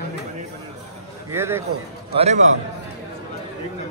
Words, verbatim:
ये देखो, अरे वाह।